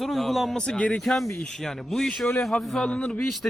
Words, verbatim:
uygulanması gereken bir iş yani. Bu iş öyle hafife alınır bir iş de